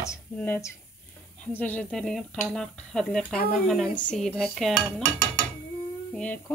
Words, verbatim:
بلاتي حمزه جا دار لي القلق. هاد القامه انا نسيبها كامله ياكم.